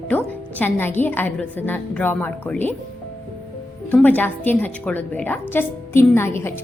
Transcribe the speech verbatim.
ಚೆನ್ನಾಗಿ ಐಬ್ರೋಸನ್ನು ಡ್ರಾ ಮಾಡ್ಕೊಳ್ಳಿ. ತುಂಬ ಜಾಸ್ತಿ ಏನು ಹಚ್ಕೊಳ್ಳೋದು ಬೇಡ, ಜಸ್ಟ್ ತಿನ್ನಾಗಿ ಹಚ್ಕೊಳ್ಳಿ.